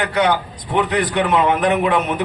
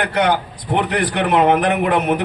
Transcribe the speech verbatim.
స్ఫూర్తి తీసుకొని మనం అందరం కూడా ముందు